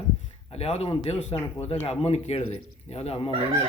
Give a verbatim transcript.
ಅಲ್ಲಿ ಯಾವುದೋ ಒಂದು ದೇವಸ್ಥಾನಕ್ಕೆ ಹೋದಾಗ ಅಮ್ಮನ ಕೇಳಿದೆ, ಯಾವುದೋ ಅಮ್ಮ ಮನೆ